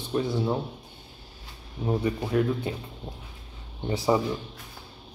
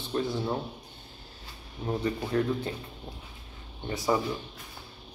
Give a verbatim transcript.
as coisas não no decorrer do tempo. Vou começar do